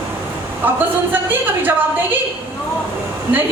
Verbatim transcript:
आपको सुन सकती है, कभी जवाब देगी? नहीं।